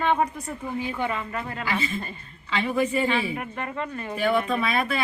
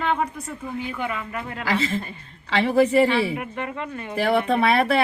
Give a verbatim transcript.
না করতেছো তুমি করো, আমরা কইরা লাভ নাই। আমি কইছি রে দরকার নেই, অত মায়া